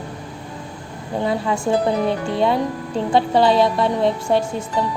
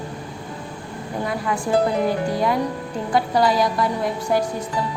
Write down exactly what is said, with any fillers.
Dengan hasil penelitian, tingkat kelayakan website sistem